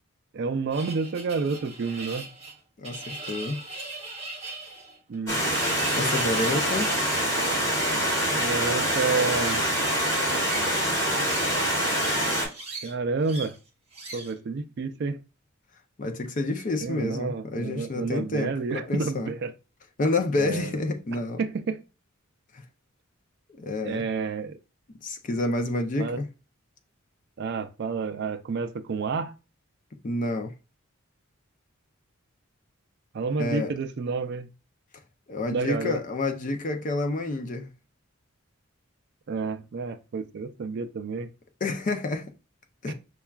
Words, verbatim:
É o nome dessa garota, o filme, não é? Acertou. Hum. Essa garota. Garota. Caramba! Pô, vai ser difícil, hein? Vai ter que ser difícil não, mesmo. Não, a gente ainda tem tempo pra pensar. Annabelle? Não. É, é... Se quiser mais uma dica? Ah, fala. Ah, começa com A? Não. Fala uma é... dica desse nome aí. Uma dica, uma dica é que ela é uma índia. Ah, é, pois eu sabia também.